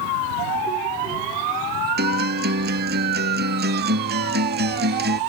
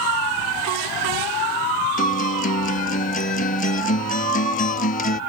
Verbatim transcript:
(no speech)